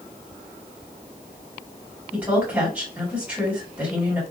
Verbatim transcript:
He told Ketch and with truth that he knew nothing